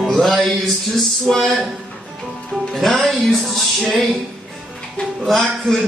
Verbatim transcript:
Well, I used to sweat and I used to shake. Well, I couldn't